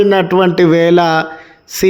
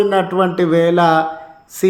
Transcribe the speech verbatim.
ఉన్నటువంటి వేళ సి